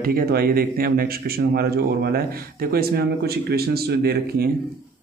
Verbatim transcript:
ठीक है, तो आइए देखते हैं अब नेक्स्ट क्वेश्चन हमारा जो और वाला है। देखो इसमें हमें कुछ इक्वेशंस दे रखी हैं,